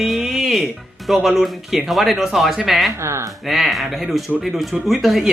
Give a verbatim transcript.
นี่ตัวบอลลูนเขียนคำว่าไดโนเสาร์ใช่ไหมอ่าแน่อ่ะเดี๋ยวให้ดูชุดให้ดูชุดอุ้ยตัวละเอียด